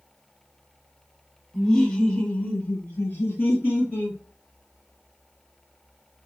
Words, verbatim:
(no speech)